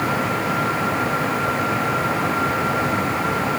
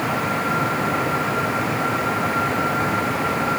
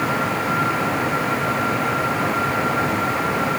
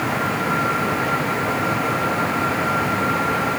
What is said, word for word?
(no speech)